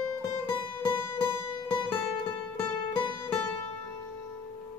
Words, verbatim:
(no speech)